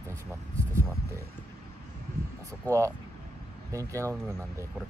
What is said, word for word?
転しましてしまって、そこは連携の部分なんで、これ